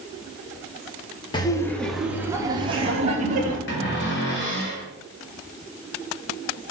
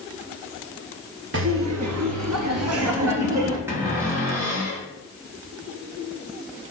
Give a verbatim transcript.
(no speech)